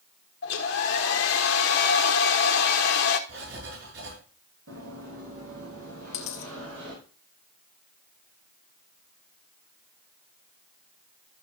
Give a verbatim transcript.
(no speech)